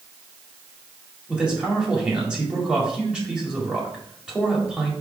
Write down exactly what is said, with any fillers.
With his powerful hands he broke off huge pieces of rock, tore up pine